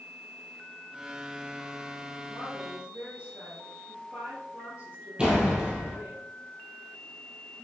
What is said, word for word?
Marlowe was very stylish, with five flounces to the back of his beret.